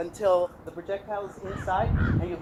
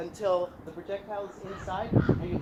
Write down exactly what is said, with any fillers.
until the projectile is inside and you